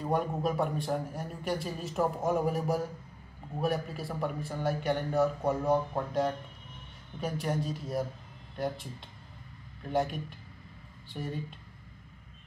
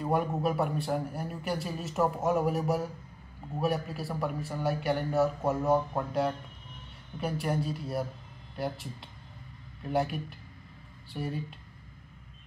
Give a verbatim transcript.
all Google permission, and you can see list of all available Google application permission like calendar, call log, contact. You can change it here. That's it. If you like it, share it.